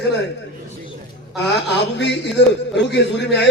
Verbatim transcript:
आप भी इधर प्रभु की हजूरी में आए।